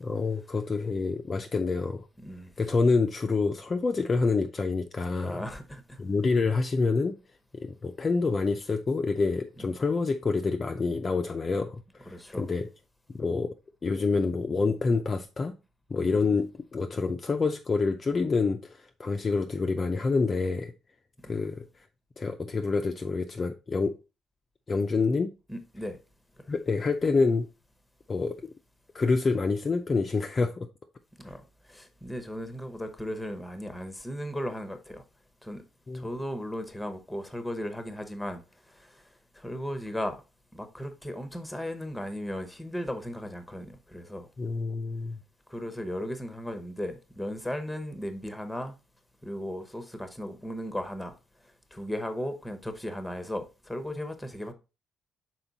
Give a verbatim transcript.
어, 그것도 되게 맛있겠네요. 음. 그러니까 저는 주로 설거지를 하는 입장이니까 아, 요리를 하시면은 이뭐 팬도 많이 쓰고 이게 좀 설거지 거리들이 많이 나오잖아요. 그렇죠. 근데 뭐 요즘에는 뭐 원팬 파스타 뭐 이런 것처럼 설거지 거리를 줄이는 방식으로도 요리 많이 하는데 그 제가 어떻게 불러야 될지 모르겠지만 영 영준님 음, 네. 네, 할 때는 뭐 그릇을 많이 쓰는 편이신가요? 어, 근데 저는 생각보다 그릇을 많이 안 쓰는 걸로 하는 것 같아요. 전, 저도 물론 제가 먹고 설거지를 하긴 하지만 설거지가 막 그렇게 엄청 쌓이는 거 아니면 힘들다고 생각하지 않거든요. 그래서 음, 그릇을 여러 개 생각한 건 없는데 면 삶는 냄비 하나 그리고 소스 같이 넣고 볶는 거 하나 두 개 하고 그냥 접시 하나 해서 설거지 해봤자 세 개밖에